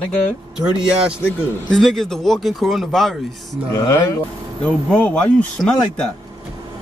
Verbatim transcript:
Nigga. Dirty ass nigga. This nigga is the walking coronavirus. Nah. Yeah. Yo, bro, why you smell like that?